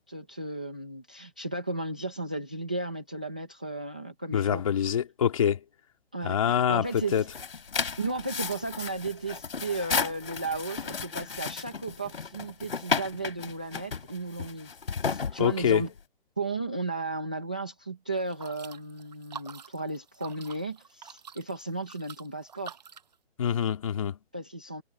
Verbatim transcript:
te, te, je sais pas comment le dire sans être vulgaire, mais te la mettre euh, comme Me ça. verbaliser, ok. Ouais. Ah, en fait, peut-être. Nous, en fait, c'est pour ça qu'on a détesté euh, le Laos, c'est parce qu'à chaque opportunité qu'ils avaient de nous la mettre, ils nous l'ont mis. Tu vois, ok. Un exemple bon, on a, on a loué un scooter euh, pour aller se promener, et forcément, tu donnes ton passeport. Mmh, mmh. Parce qu'ils sont